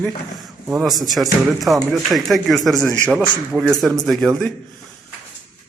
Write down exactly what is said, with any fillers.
Ona nasıl çerçeveleri tamamıyla tek tek göstereceğiz inşallah. Şimdi polyesterimiz de geldi.